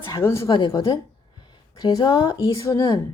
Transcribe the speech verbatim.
작은 수가 되거든. 그래서 이 수는